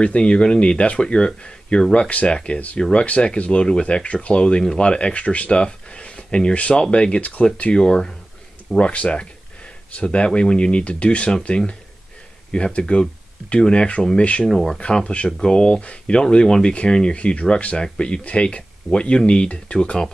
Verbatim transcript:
everything you're going to need. That's what your your rucksack is. Your rucksack is loaded with extra clothing, a lot of extra stuff, and your salt bag gets clipped to your rucksack. So that way when you need to do something, you have to go do an actual mission or accomplish a goal, you don't really want to be carrying your huge rucksack, but you take what you need to accomplish